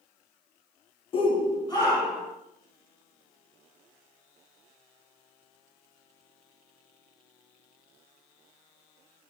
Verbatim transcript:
(no speech)